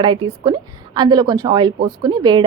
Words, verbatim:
కడాయి తీసుకుని అందులో కొంచెం ఆయిల్ పోసుకుని వేడి